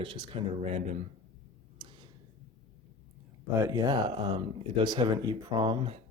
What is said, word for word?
It's just kind of random. But yeah, um, it does have an EEPROM